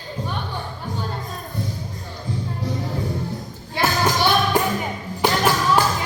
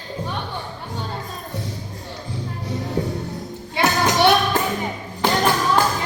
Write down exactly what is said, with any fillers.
Ya bangko, ya bangko,